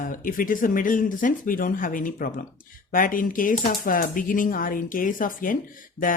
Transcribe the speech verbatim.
Uh, if it is a middle in the sense, we don't have any problem. But in case of uh, beginning or in case of n, the